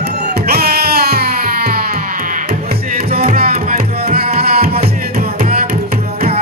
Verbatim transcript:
(no speech)